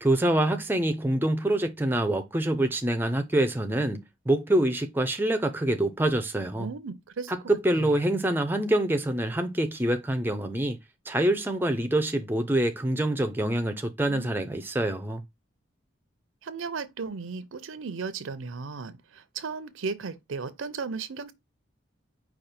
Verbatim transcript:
교사와 학생이 공동 프로젝트나 워크숍을 진행한 학교에서는 목표 의식과 신뢰가 크게 높아졌어요. 음 그랬을 것 같아. 학급별로 행사나 환경 개선을 함께 기획한 경험이 자율성과 리더십 모두에 긍정적 영향을 줬다는 사례가 있어요. 협력 활동이 꾸준히 이어지려면 처음 기획할 때 어떤 점을 신경